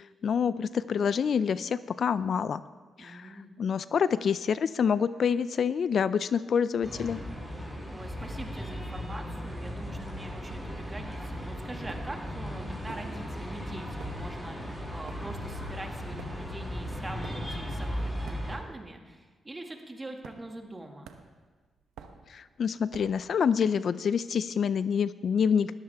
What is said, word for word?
но простых приложений для всех пока мало. Но скоро такие сервисы могут появиться и для обычных пользователей. Ой, спасибо тебе за информацию. Я думаю, что мне очень это пригодится. Но вот скажи, а как э, тогда родителям и детям можно э, просто собирать свои наблюдения и сравнивать их с открытыми данными? Или все-таки делать прогнозы дома? Ну смотри, на самом деле вот завести семейный днев- дневник